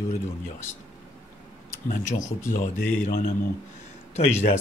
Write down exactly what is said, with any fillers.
دور دنیاست. من چون خب زاده ایرانم و تا هجده